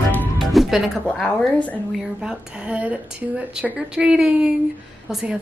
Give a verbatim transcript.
It's been a couple hours and we are about to head to trick-or-treating. We'll see how